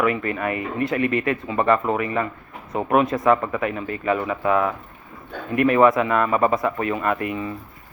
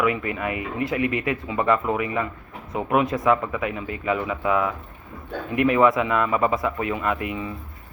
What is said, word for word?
growing pin ay hindi siya elevated, kumbaga flooring lang. So prone siya sa pagtatay ng bake, lalo na uh, hindi maiwasan na mababasa po yung ating